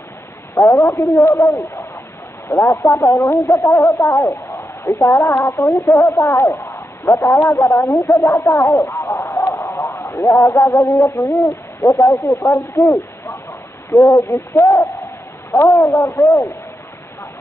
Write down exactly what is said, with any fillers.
पैरों की भी हो गई, रास्ता पैरों ही से तय होता है, इशारा हाथों ही से होता है, बताया जबान ही से जाता है। लिहाजा जरूरत हुई एक ऐसी फर्ज की कि जिसके और से